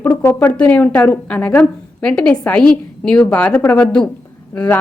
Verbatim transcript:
ఎప్పుడు కోప్పడుతూనే ఉంటారు అనగా వెంటనే సాయి నీవు బాధపడవద్దు,